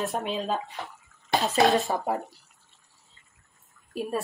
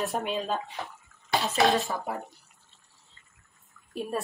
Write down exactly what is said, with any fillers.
சமையல் தான், அசைவ சாப்பாடு. இந்த